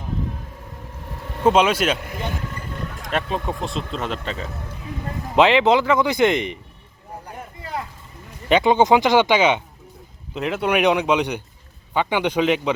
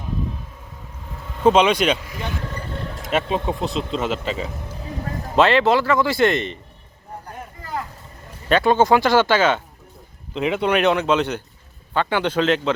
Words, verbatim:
খুব ভালো হয়েছে, এক লক্ষ পঁচাত্তর হাজার টাকা। ভাই এই বলদটা কত হয়েছে? এক লক্ষ পঞ্চাশ হাজার টাকা। তো এটা তুলনায় এটা অনেক ভালো হয়েছে, ফাঁকনা তো শরীরে একবার